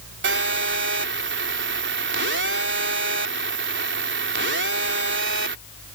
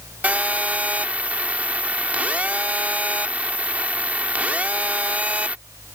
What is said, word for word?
(no speech)